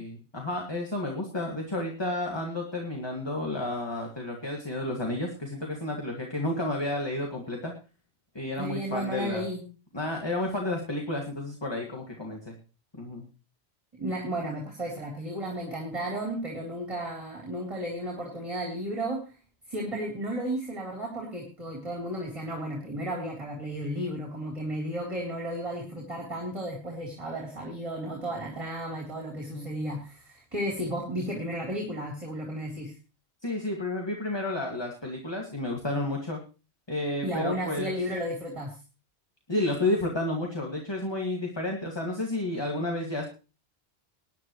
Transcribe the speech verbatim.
Ajá, eso me gusta. De hecho, ahorita ando terminando la trilogía del Señor de los Anillos, que siento que es una trilogía que nunca me había leído completa. Y era muy Muy bien, no, fan no de la la... leí. Ah, era muy fan de las películas, entonces por ahí como que comencé. Ujú. La- bueno, me pasó eso, las películas me encantaron, pero nunca, nunca le di una oportunidad al libro. Siempre no lo hice, la verdad, porque todo, todo el mundo me decía, no, bueno, primero habría que haber leído el libro, como que me dio que no lo iba a disfrutar tanto después de ya haber sabido, ¿no? Toda la trama y todo lo que sucedía. ¿Qué decís? Vos viste primero la película, según lo que me decís. Sí, sí, prim- vi primero la- las películas y me gustaron mucho. Eh, Y aún pero así el libro pues... lo disfrutás. Sí, lo estoy disfrutando mucho. De hecho, es muy diferente. O sea, no sé si alguna vez ya